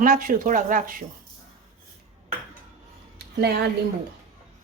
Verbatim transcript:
નાખશું, થોડાક રાખશું. અને આ લીંબુ